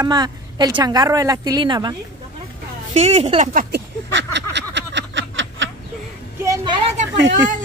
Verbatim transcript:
llama el changarro de las tilinas, ¿va? Sí, de la patita. ¿Quién era que apoyó el